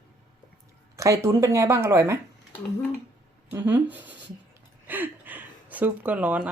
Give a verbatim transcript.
ไข่ตุ๋นเป็นไงบ้างอร่อยไหมอือฮึอือฮึซุปก็ร้อน